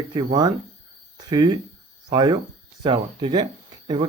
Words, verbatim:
One three five seven, ठीक है। इनको